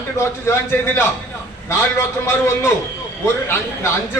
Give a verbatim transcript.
Doctor join ചെയ്തില്ല. നാല് ഡോക്ടർമാർ വന്നു. ഒരു അഞ്ച്